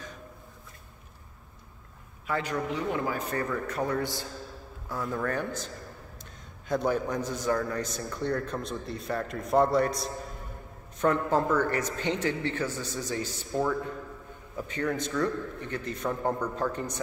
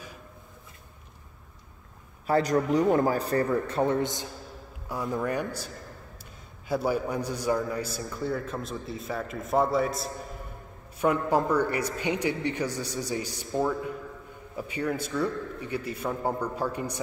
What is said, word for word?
Hydro blue, one of my favorite colors on the Rams. Headlight lenses are nice and clear. It comes with the factory fog lights. Front bumper is painted because this is a sport appearance group. You get the front bumper parking